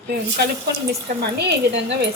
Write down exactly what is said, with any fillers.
కలుపుకొని మిశ్రమాన్ని ఈ విధంగా వేసుకోవాలి.